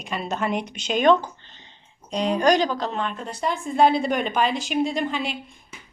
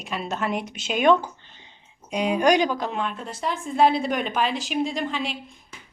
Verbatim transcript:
Yani daha net bir şey yok. Ee, öyle bakalım arkadaşlar. Sizlerle de böyle paylaşayım dedim. Hani